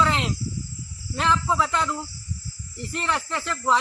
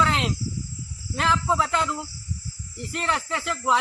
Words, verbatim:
मैं आपको बता दूं, इसी रास्ते से